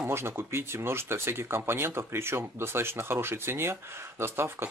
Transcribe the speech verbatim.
можно купить множество всяких компонентов, причем в достаточно хорошей цене, доставка